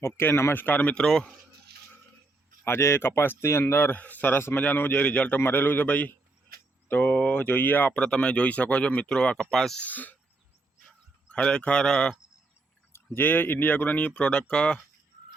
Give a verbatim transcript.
Okay નમસ્કાર મિત્રો, આજે કપાસની અંદર સરસ મજાનું જે રિઝલ્ટ મળેલું છે ભાઈ, તો જોઈએ આપણે. તમે જોઈ શકો છો મિત્રો, આ કપાસ ખરેખર જે ઇન્ડિયા એગ્રોની પ્રોડક્ટ